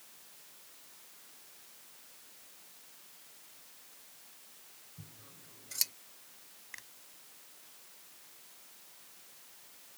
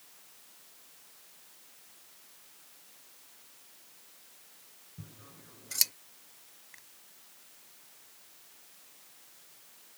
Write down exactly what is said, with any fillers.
(no speech)